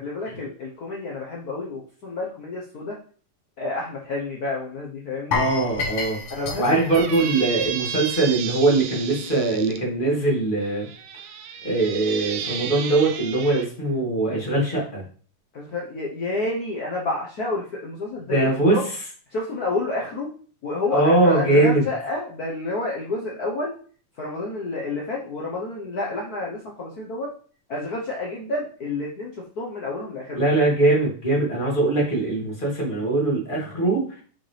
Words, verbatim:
خلي بالك ال- الكوميديا انا بحبه قوي، وخصوصا بقى الكوميديا السوداء. آه، احمد حلمي بقى والناس دي فاهمني. اه اه. انا بحب. وعارف برضو ال- المسلسل اللي هو اللي كان لسه اللي كان نازل آه، آه، في رمضان دوت اللي هو اسمه اشغال شقة. يا- ياني انا بعشقه الف- المسلسل ده، ده شفته بص. شفته من اوله لاخره. وهو اه أشغال أشغال جامد. شقه ده اللي هو الجزء الاول في رمضان اللي اللي فات، ورمضان اللي لا- اللي احنا لسه مخلصين دوت. اشغال شقه جدا الاثنين شفتهم من اولهم لاخرهم. لا لا جامد جامد، انا عاوز اقول لك ال- المسلسل من اوله لاخره